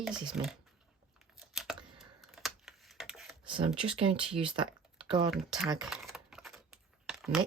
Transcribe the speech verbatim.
pleases me. So I'm just going to use that garden tag mix.